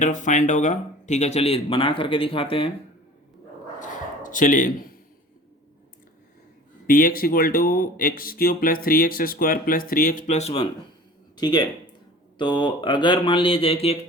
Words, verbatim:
तरफ फाइंड होगा। ठीक है, चलिए बना करके दिखाते हैं। चलिए P x equal to x cube plus three x square plus three x plus one. ठीक है, तो अगर मान लीजिए कि एक